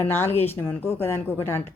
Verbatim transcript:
నాలుగు వేసినాం అనుకో ఒకదానికి ఒకటి అంటు